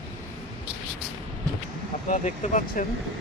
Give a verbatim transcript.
আপনারা দেখতে পাচ্ছেন